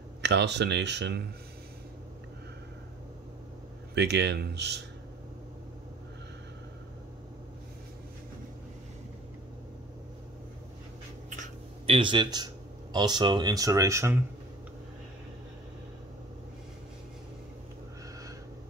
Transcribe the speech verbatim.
Calcination begins. Is it also insuration?